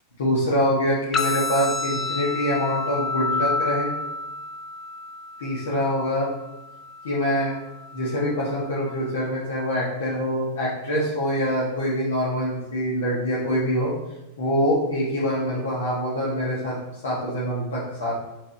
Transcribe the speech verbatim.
दूसरा हो गया कि मेरे पास infinity amount of good luck रहे। तीसरा होगा कि मैं जिसे भी पसंद करूँ फ्यूचर में, चाहे वो एक्टर हो, एक्ट्रेस हो, या कोई भी नॉर्मल सी लड़की या कोई भी हो, वो एक ही बार मेरे को हाँ बोले और मेरे साथ सातों जन्म तक साथ